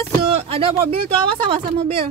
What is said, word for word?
Ada mobil tuh, awas awas mobil.